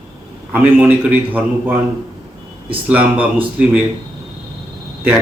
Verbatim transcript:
আমি মনে করি ধর্মপ্রাণ ইসলাম বা মুসলিমের